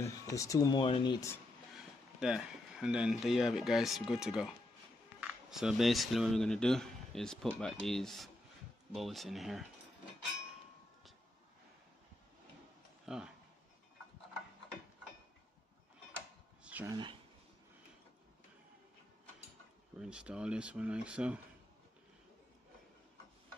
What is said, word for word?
There's two more underneath there, and then there you have it, guys. We're good to go. So basically what we're going to do is put back these bolts in here. Oh. Just trying to reinstall this one like so.